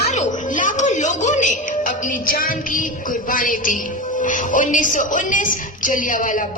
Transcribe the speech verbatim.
लाखों लोगों ने अपनी जान की कुर्बानी दी। उन्नीस सौ उन्नीस जलियांवाला